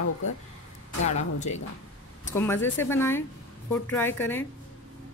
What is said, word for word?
होकर गाढ़ा हो जाएगा। इसको मज़े से बनाएं, खुद ट्राई करें।